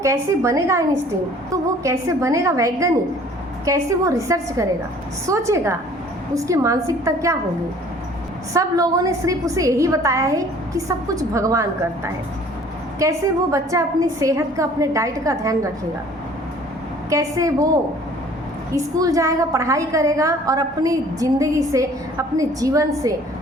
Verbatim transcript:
कैसे बनेगा आइंस्टीन, तो वो कैसे बनेगा वैज्ञानिक, कैसे वो रिसर्च करेगा, सोचेगा, उसकी मानसिकता क्या होगी। सब लोगों ने सिर्फ उसे यही बताया है कि सब कुछ भगवान करता है। कैसे वो बच्चा अपनी सेहत का, अपने डाइट का ध्यान रखेगा, कैसे वो स्कूल जाएगा, पढ़ाई करेगा और अपनी ज़िंदगी से, अपने जीवन से